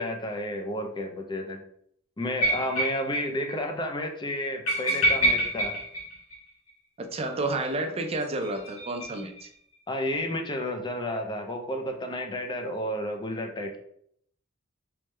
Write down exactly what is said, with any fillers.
रहता है वॉर के वजह से। मैं हाँ मैं अभी देख रहा था मैच, ये पहले का मैच था। अच्छा, तो हाईलाइट पे क्या चल रहा था, कौन सा मैच? हाँ यही मैच चल चल रहा था, वो कोलकाता नाइट राइडर और गुजरात टाइटंस।